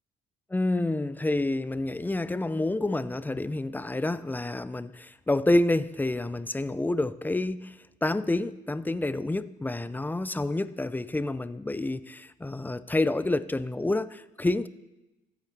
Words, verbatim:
Ừm, thì mình nghĩ nha, cái mong muốn của mình ở thời điểm hiện tại đó là mình đầu tiên đi thì, à, mình sẽ ngủ được cái tám tiếng, tám tiếng đầy đủ nhất và nó sâu nhất. Tại vì khi mà mình bị, ờ, thay đổi cái lịch trình ngủ đó, khiến